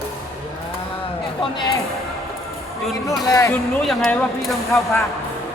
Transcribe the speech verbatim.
เนี่ยตนเองจุนนู่นเลยจุนรู้ยังไงว่าพี่ต้องเข้าภาค